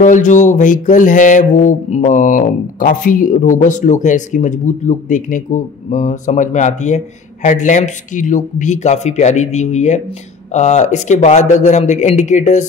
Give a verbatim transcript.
जो व्हीकल है वो काफ़ी रोबस्ट लुक है, इसकी मजबूत लुक देखने को आ, समझ में आती है। हेडलैम्प्स की लुक भी काफ़ी प्यारी दी हुई है। आ, इसके बाद अगर हम देखें इंडिकेटर्स